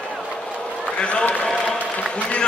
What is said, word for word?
그래서 국민을